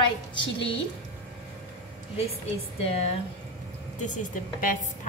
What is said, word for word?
fried chili. This is the this is the best part.